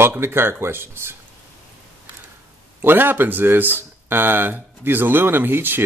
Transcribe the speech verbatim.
Welcome to Car Questions. What happens is uh, these aluminum heat shields